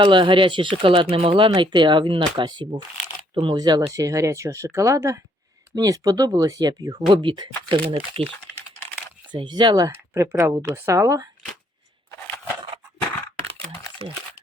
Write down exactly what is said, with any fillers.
Гарячий шоколад не могла знайти, а він на касі був. Тому взяла ще гарячого шоколада. Мені сподобалось, я п'ю в обід. Це в мене такий. Це, взяла приправу до сала. Це